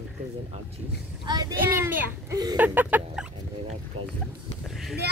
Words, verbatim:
Uncles and aunties. Uh, they in India. India. And they have cousins. They